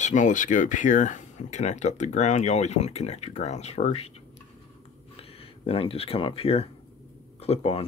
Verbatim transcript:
Smelloscope here and connect up the ground. You always want to connect your grounds first. Then I can just come up here, clip on